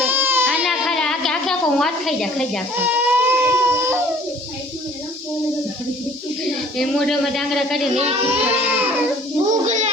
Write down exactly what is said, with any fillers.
આના ખાલી આખે આખે આખો હું વાત ખાઈ જા ખાઈ જા એ મોઢામાં ડાંગરા કાઢીને